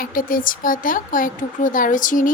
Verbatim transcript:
একটা তেজপাতা, কয়েক টুকরো দারুচিনি,